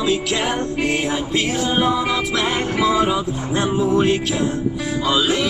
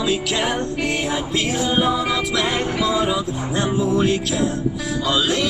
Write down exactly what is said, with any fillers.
Ami kell, néhány pillanat megmarad, nem múlik el a lé